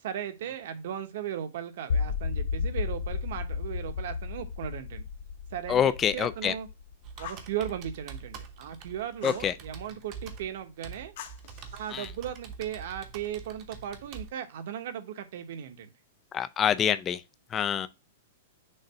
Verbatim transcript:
సరే అయితే అడ్వాన్స్‌గా వెయ్యి రూపాయలు క వేస్తా అని చెప్పేసి వెయ్యి రూపాయలకి మాట వెయ్యి రూపాయలు వేస్తానని ఒప్పుకున్నాడంటండి. సరే అని ఓకే. చెప్పి ఓకే. అతను ఒక క్యూఆర్ పంపించాడంటండి. ఆ క్యూఆర్‌లో ఓకే. అమౌంట్ కొట్టి పే నొక్కగానే ఆ డబ్బులు అతనికి పే ఆహ్, పే అయిపోవడంతో పాటు ఇంకా అదనంగా డబ్బులు కట్ అయిపోయినాయంటండి. అ అది అండి. ఆ!